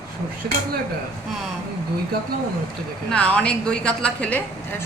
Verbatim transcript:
সরষে কাতলা এটা হুম দই কাতলা মনে হচ্ছে দেখে না অনেক দই কাতলা খেলে